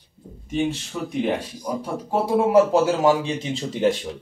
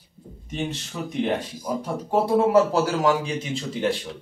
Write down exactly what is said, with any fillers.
তিনশো তিরাশি, অর্থাৎ কত নম্বর পদের মান গিয়ে তিনশো তিরাশি হল?